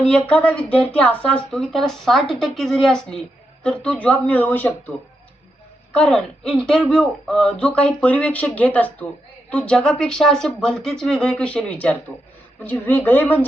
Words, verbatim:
एखादा विद्यार्थी असा असतो की त्याला साठ टक्के जरी असली तर तो जॉब मिळवू शकतो, कारण इंटरव्ह्यू जो काही पर्यवेक्षक घेत असतो तो जगापेक्षा असे भलतेच वेगळे क्वेश्चन विचारतो. म्हणजे वेगळे म्हणजे